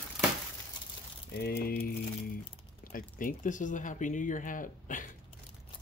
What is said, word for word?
a, I think this is the Happy New Year hat.